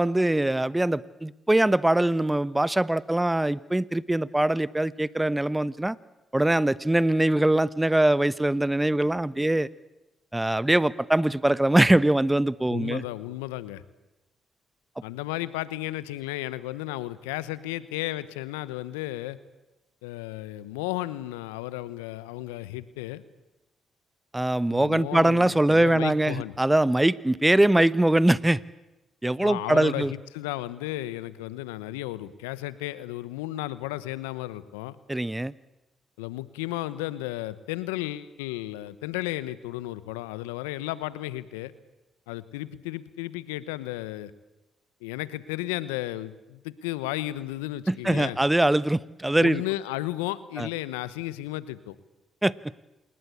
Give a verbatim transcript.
வந்து அப்படியே அந்த இப்பயும் அந்த பாடல் நம்ம பாஷா படத்தெல்லாம் இப்பயும் திருப்பி அந்த பாடல் எப்பயாவது கேட்கிற நிலைமை வந்துச்சுன்னா, உடனே அந்த சின்ன நினைவுகள்லாம் சின்ன க வயசுல இருந்த நினைவுகள்லாம் அப்படியே அ அப்படியே பட்டாம்பூச்சி பறக்கிற மாரி அப்படியே வந்து வந்து போகுங்க. உண்மதான், உண்மதாங்க. அப் அந்த மாரி பார்த்தீங்கன்னு வச்சுக்கங்களேன், எனக்கு வந்து நான் ஒரு கேசட்டையே தேய வச்சேன்னா, அது வந்து அ மோகன் அவர் அவங்க அவங்க ஹிட்டு. ஆ மோகன் மோகன் பாடல்லாம் சொல்லவே மைக் வேணாங்க. மோகன். அதான் மைக் பேரே மைக் மோகன் தானே. எவ்வளோ அவரோட பாடல்கள். ஹிட்ஸ் தான் வந்து எனக்கு வந்து நான் நெறைய ஒரு கேசட்டே அது ஒரு மூணு, நாலு படம் சேர்ந்தா மாரி இருக்கும். சரிங்க. அதில முக்கியமா வந்து அந்த தென்றல் தென்றலே என்னை தொடுன்னு ஒரு படம். அதில வர எல்லா பாட்டுமே ஹிட்டு. அது திருப்பி, திருப்பி, திருப்பி கேட்டு அந்த எனக்கு தெரிஞ்ச அந்த இதுக்கு வாய் இருந்ததுன்னு வச்சுக்கங்களேன். அதே அழுதுரும். கதறிரும். ஒண்ணு அழுகும், ஆ. இல்ல என்ன அசிங்க அசிங்கமா திட்டும்.